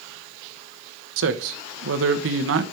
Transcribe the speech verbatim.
Six, whether it be not